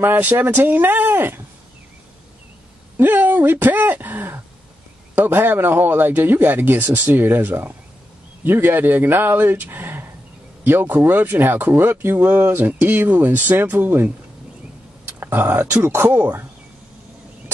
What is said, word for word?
My seventeen nine. No, repent of having a heart like that. You got to get sincere, that's all. You got to acknowledge your corruption, how corrupt you was, and evil and sinful, and uh, to the core.